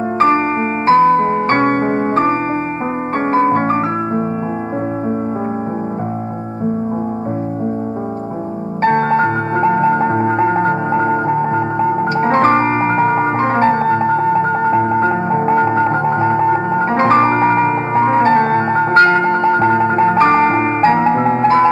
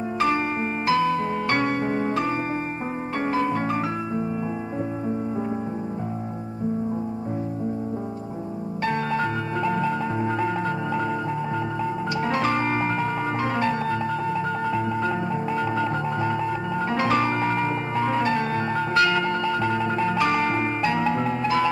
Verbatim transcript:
(no speech)